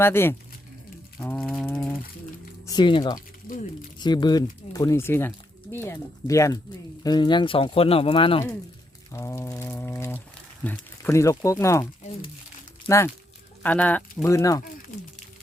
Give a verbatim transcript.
มาดิอ๋อซื้อยังก็บืนซื้อบืนคนนี้ซื้อยังเบียนเบียนเออยังสองคนเนาะประมาณเนาะอ๋อคนนี้ลกโกกเนาะนั่งอันน่ะบืนเนาะ